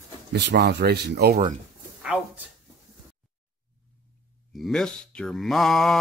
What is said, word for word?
Mister Miles Racing, over and out. Mister Miles.